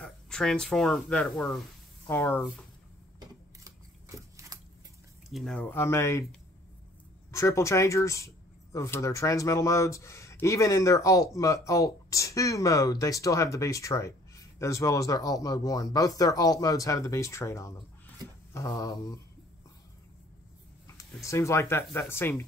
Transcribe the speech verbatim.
transform that were are you know I made triple changers for their transmetal modes. Even in their alt alt two mode, they still have the beast trait, as well as their alt mode one. Both their alt modes have the beast trait on them. Um, it seems like that that seemed